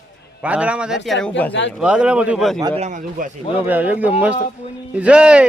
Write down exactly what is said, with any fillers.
વાદળામાં અત્યારે ઊભા છે વાદળામાં ઊભા છે વાદળામાં ઊભા છે એકદમ મસ્ત જય